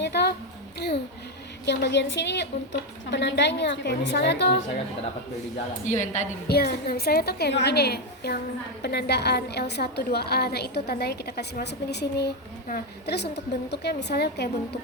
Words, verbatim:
Itu yang bagian sini untuk penandanya, kayak misalnya tuh misalnya kita dapat beli di jalan. Iya yang tadi. Iya, nah misalnya tuh kayak begini, yang penandaan L satu dua A, nah itu tandanya kita kasih masuk di sini. Nah, terus untuk bentuknya misalnya kayak bentuk